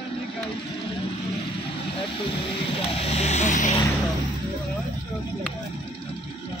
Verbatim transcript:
Eccoci qua.